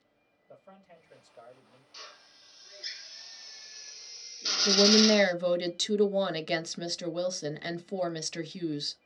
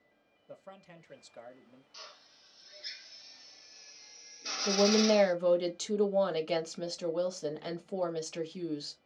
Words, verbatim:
The front entrance guarded me. The women there voted two to one against Mister Wilson and for Mister Hughes.